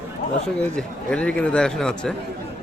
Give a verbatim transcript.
দর্শক এই যে এটাই কিন্তু দেখাশোনা হচ্ছে।